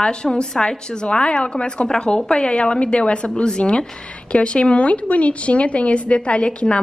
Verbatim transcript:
acham os sites lá, ela começa a comprar roupa e aí ela me deu essa blusinha, que eu achei muito bonitinha, tem esse detalhe aqui na